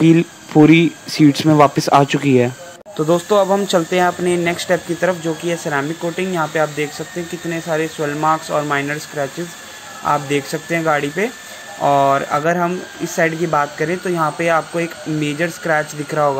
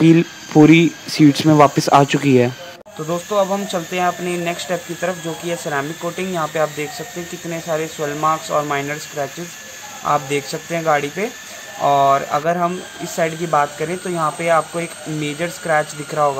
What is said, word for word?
Wheel पूरी seats में वापस आ चुकी है। तो दोस्तों अब हम चलते हैं अपने नेक्स्ट स्टेप की तरफ, जो कि है सिरेमिक कोटिंग। यहाँ पे आप देख सकते हैं कितने सारे स्वेल मार्क्स और माइनर स्क्रैचेस आप देख सकते हैं गाड़ी पे। और अगर हम इस साइड की बात करें तो यहाँ पे आपको एक मेजर स्क्रैच दिख रहा होगा।